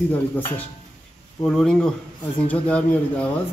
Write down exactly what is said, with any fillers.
دارید واسش. بلورینگو از اینجا در میارید عوض